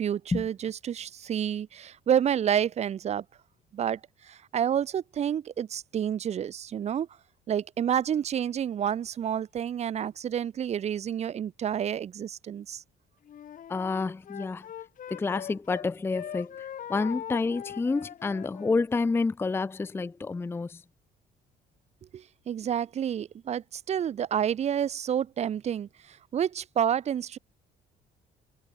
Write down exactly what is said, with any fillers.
future just to sh- see where my life ends up. But I also think it's dangerous, you know? Like, imagine changing one small thing and accidentally erasing your entire existence. Ah, yeah, the classic butterfly effect. One tiny change and the whole timeline collapses like dominoes. Exactly. But still, the idea is so tempting. Which part instru-